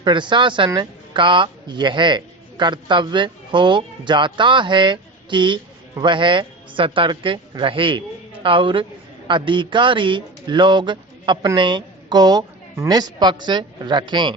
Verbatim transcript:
प्रशासन का यह कर्तव्य हो जाता है कि वह सतर्क रहे और अधिकारी लोग अपने को निष्पक्ष रखें।